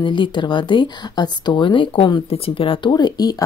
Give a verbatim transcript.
литр воды отстойной комнатной температуры и